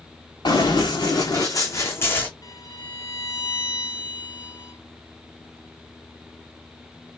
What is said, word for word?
(no speech)